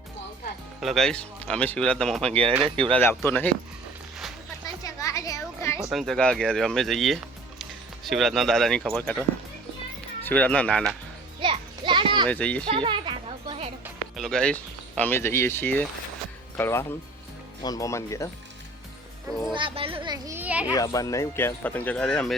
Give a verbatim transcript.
Hello guys, અમે શિવરાજના મામા ગયા ને શિવરાજ આવતો નહીં, પતંગ ચગાવવા ગયા છે. અમે જઈએ શિવરાજના દાદાની ખબર કાઢવા, શિવરાજના નાના અમે જઈએ છીએ. હેલો ગાઈસ, અમે જઈએ છીએ કળવા મોન મોમાન ગયા તો એ આબાન નહીં કે પતંગ ચગાવે. અમે